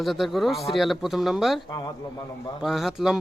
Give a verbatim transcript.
জাতের গরু সিরিয়ালে প্রথম নাম্বার, পা হাত লম্বা লম্বা পা হাত লম্বা